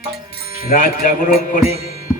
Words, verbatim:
রাত জাগরণ করে